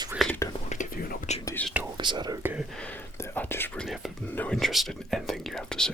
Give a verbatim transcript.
I really don't want to give you an opportunity to talk. Is that okay? I just really have no interest in anything you have to say.